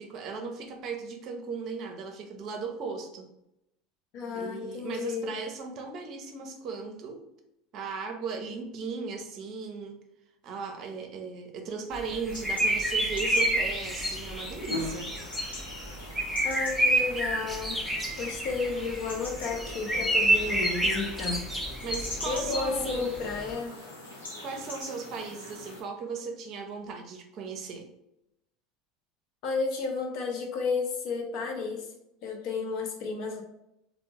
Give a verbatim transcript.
Fica- Ela não fica perto de Cancún nem nada, ela fica do lado oposto. Ah, E, mas as entendi. praias são tão belíssimas quanto. A água limpinha, assim, a- é, é- é transparente, dá pra você ver seu pé, assim, é uma delícia. Ah, que legal. Gostei, viu? Vou anotar aqui pra poder visitar. Mas qual Eu vou assim são, praia. quais são os seus países, assim, qual que você tinha vontade de conhecer? Olha, eu tinha vontade de conhecer Paris. Eu tenho umas primas